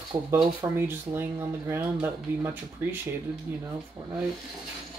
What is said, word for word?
bow for me just laying on the ground, that would be much appreciated, you know, Fortnite.